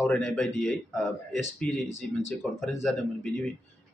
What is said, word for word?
सावरायनाय बायदियै एसपि जि मोनसे कनफारेन्स जादोंमोन बेनि